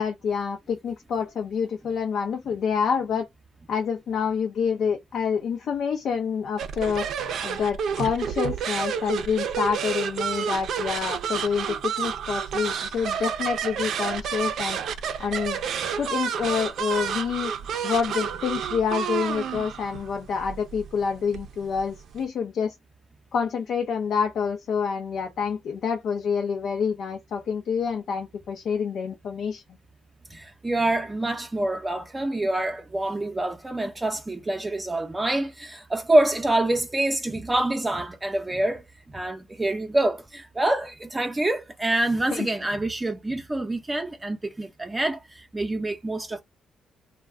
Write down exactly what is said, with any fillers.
But yeah, picnic spots are beautiful and wonderful. They are, but as of now, you gave the uh, information after that consciousness has been started in me that yeah, after going to picnic spots, we should definitely be conscious and and put in uh, uh, we what the things we are doing with us and what the other people are doing to us. We should just concentrate on that also. And yeah, thank you. That was really very nice talking to you, and thank you for sharing the information. You are much more welcome. You are warmly welcome. And trust me, pleasure is all mine. Of course, it always pays to be cognizant and aware. And here you go. Well, thank you. And once again, I wish you a beautiful weekend and picnic ahead. May you make most of